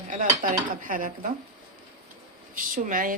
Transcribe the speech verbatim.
على هاد الطريقه بحال هكذا. شفتوا معايا